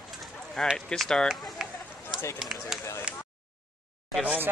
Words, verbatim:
All right, good start. Taking the Missouri Valley. Get home.